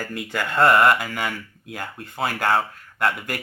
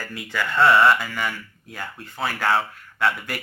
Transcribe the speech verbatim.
me to her, and then yeah, we find out that the